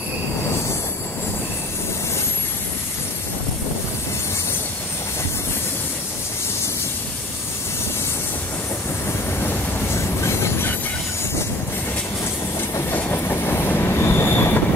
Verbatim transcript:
(no speech)